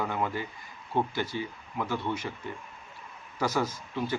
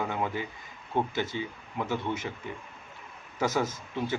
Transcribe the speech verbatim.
करण्यामध्ये खूप त्याची मदत होऊ शकते. तसंच तुमचे